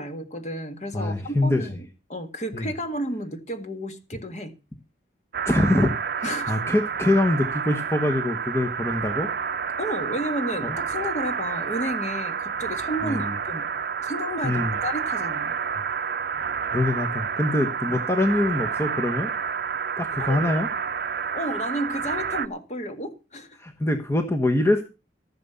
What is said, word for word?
알고 있거든. 아, 그래서 한번 힘들지. 어, 그 음. 쾌감을 한번 느껴보고 싶기도 해. 아, 쾌, 쾌감 느끼고 싶어가지고 그걸 고른다고? 어, 왜냐면은 딱 어, 생각을 해봐. 은행에 갑자기 천문이 음, 입금. 생각만 해도 막 음, 짜릿하잖아. 그러긴 하다. 근데 뭐 다른 이유는 없어, 그러면? 딱 그거 하나야? 어, 나는 그 짜릿함 맛보려고? 근데 그것도 뭐 이랬,